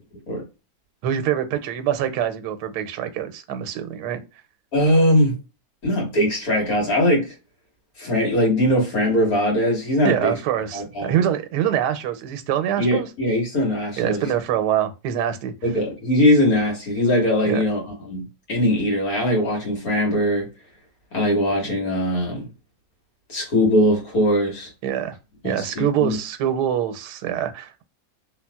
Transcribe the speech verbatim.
Who's your favorite pitcher? You must like guys who go for big strikeouts, I'm assuming, right? Um, not big strikeouts. I like Fran, like Dino Framber Valdez. He's not a Yeah, big of course. He strikeout. was on he was on the Astros. Is he still in the Yeah, Astros? yeah, he's still in the Yeah, it's been Astros. there for a while. He's nasty. Like a, he, he's a nasty. He's like a like you Yeah. know um, inning eater. Like I like watching Framber. I like watching um Scooble, of course. Yeah. Uh, Yeah. Scooble's Sneaky. Scooble's yeah.